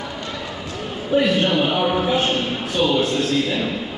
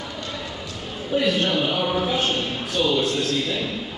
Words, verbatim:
Ladies and gentlemen, our percussion soloist this evening